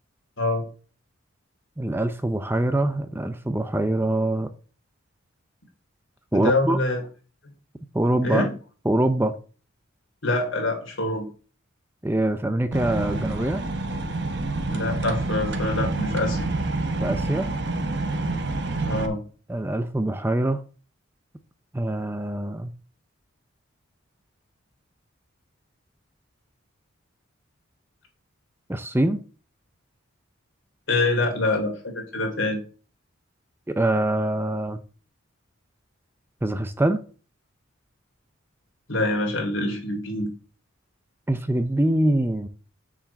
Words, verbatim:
الألف بحيرة الألف بحيرة في في أوروبا. دولة. في أوروبا إيه؟ في أوروبا. لا لا، مش أوروبا. إيه، في أمريكا الجنوبية. لا في في- لا في آسيا. في آسيا. اه. الألف بحيرة. آه الصين. إيه لا لا لا، حاجة كده تاني. آه كازاخستان. لا يا باشا، الفلبين. الفلبين.